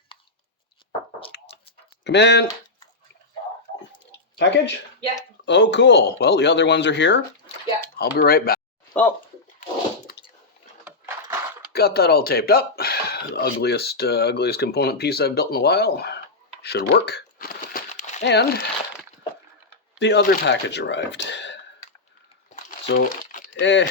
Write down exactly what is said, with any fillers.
Come in. Package? Yeah. Oh, cool. Well, the other ones are here. Yeah. I'll be right back. Well, got that all taped up. The ugliest, uh, ugliest component piece I've built in a while. Should work. And the other package arrived. So, eh,